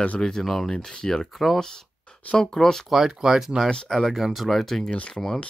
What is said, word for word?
As written on it here, cross. So cross quite quite nice elegant writing instruments.